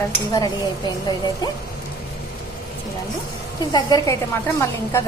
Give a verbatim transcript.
Ready అయిపోయిందో ఇదైతే చూడండి. దీని దగ్గరికి అయితే మాత్రం మళ్ళీ ఇంకా